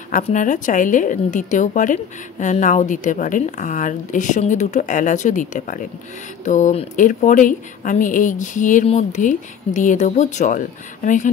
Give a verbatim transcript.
আপনারা চাইলে দিতেও পারেন, নাও দিতে পারেন, আর এর সঙ্গে দুটো এলাচও দিতে পারেন। তো এরপরেই আমি এই ঘিয়ের মধ্যেই দিয়ে দেবো জল। আমি এখানে